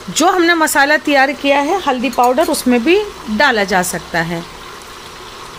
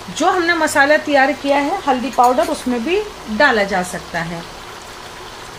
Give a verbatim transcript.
जो हमने मसाला तैयार किया है हल्दी पाउडर उसमें भी डाला जा सकता है।